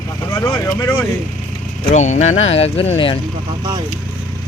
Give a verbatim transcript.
ด้วยเดี๋ยวไม่ด้วยร่องหน้าหน้าก็ขึ้นเลย